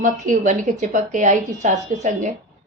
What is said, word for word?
मक्खी बन के चिपक के आई थी सास के संगे।